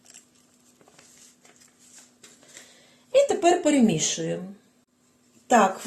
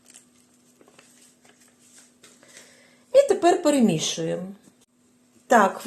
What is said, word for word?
І тепер перемішуємо. Так,